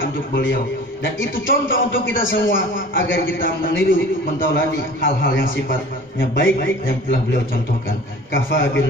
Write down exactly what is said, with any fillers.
untuk beliau. Dan itu contoh untuk kita semua agar kita meniru, mentauladi hal-hal yang sifatnya baik yang telah beliau contohkan. Kafa bil